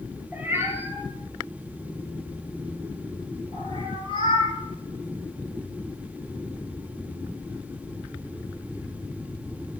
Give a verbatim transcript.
(no speech)